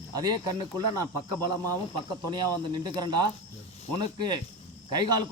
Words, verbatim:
அதே கண்ணுக்குள்ளே நான் பக்க பலமாகவும் பக்க துணையாக வந்து நின்றுக்கிறேன்டா. உனக்கு கைகால்